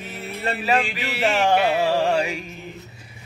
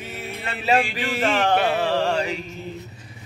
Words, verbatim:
लंबी जुदाई